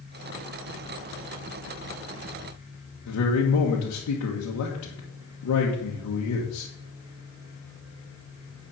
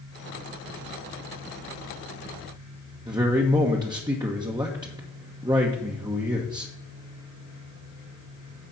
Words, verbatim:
The very moment a speaker is elected, write me who he is.